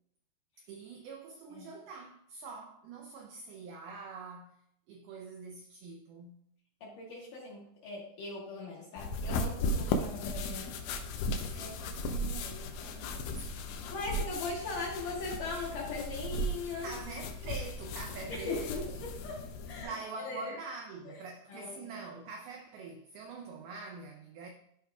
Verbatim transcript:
E eu costumo É. jantar só, não sou de ceiar e coisas desse tipo. É porque, tipo assim, é, eu pelo menos, tá? Eu não costumo tomar café da manhã. Mas eu vou te falar que você toma um cafezinho. Café preto, café preto. Pra eu acordar, amiga. Pra, porque senão, café preto, se eu não tomar, minha amiga,